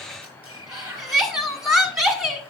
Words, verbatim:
They don't love me!